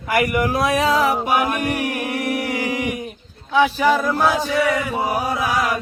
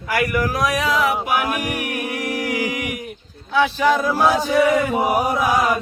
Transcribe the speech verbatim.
আইলো নয়া পানি আষাঢ় মাসে ভরা